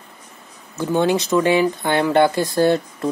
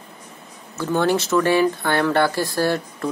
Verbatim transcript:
Good morning student, I am Rakesh sir.